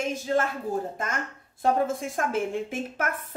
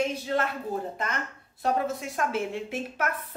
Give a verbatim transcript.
de largura, tá? Só pra vocês saberem, ele tem que passar